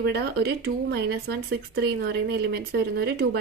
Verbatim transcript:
ഇവിടെ ഒരു to minus one six three എന്ന് പറയുന്ന എലിമെന്റ്സ് വരുന്ന ഒരു ടു